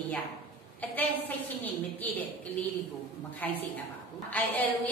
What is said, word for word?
呀，一旦十七年没变的，个里里头没开心了吧？I L